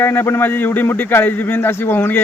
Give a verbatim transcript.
काय नाही, पण माझी एवढी मोठी काळजी बिन अशी वाहून गेली.